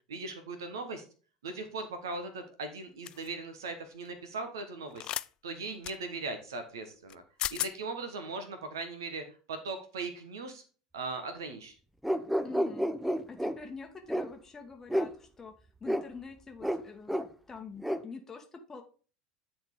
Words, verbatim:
видишь какую-то новость, до тех пор, пока вот этот один из доверенных сайтов не написал про эту новость, то ей не доверять, соответственно. И таким образом можно, по крайней мере, поток фейк-ньюс а, ограничить. Mm-hmm. А теперь некоторые вообще говорят, что в интернете вот э, там не то, что пол...